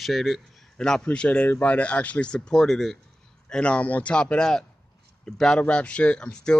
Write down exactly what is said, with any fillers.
appreciate it, and I appreciate everybody that actually supported it. And um, on top of that, the battle rap shit, I'm still